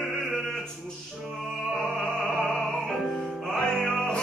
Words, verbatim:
zu schauen.